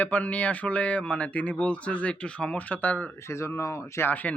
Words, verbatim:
ব্যাপার নিয়ে আসলে মানে তিনি বলছে যে একটু সমস্যা তার, সেজন্য সে আসে না।